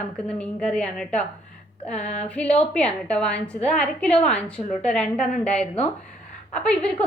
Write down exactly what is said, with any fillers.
നമുക്കിന്ന് മീൻ കറിയാണ് കേട്ടോ. ഫിലോപ്പിയാണ് കേട്ടോ വാങ്ങിച്ചത്. അര കിലോ വാങ്ങിച്ചുള്ളൂ കേട്ടോ, രണ്ടെണ്ണം ഉണ്ടായിരുന്നു. അപ്പോൾ ഇവർക്ക്